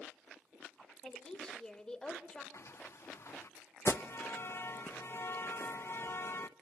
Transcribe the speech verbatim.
And each year, the oak drops...